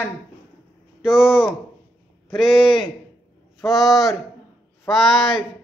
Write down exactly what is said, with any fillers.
One, two, three, four, five.